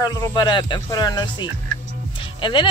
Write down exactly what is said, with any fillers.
her little butt up and put her in her seat. And then